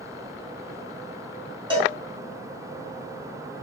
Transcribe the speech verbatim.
(no speech)